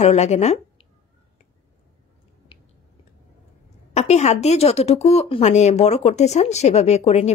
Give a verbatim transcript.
ভালো লাগে না। আপনি হাত দিয়ে যতটুকু মানে বড় করতে চান সেভাবে করে